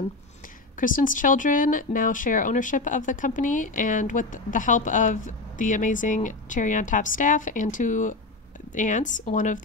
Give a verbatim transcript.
Kristen's children now share ownership of the company, and with the help of the amazing Cherry on Top staff and two aunts, one of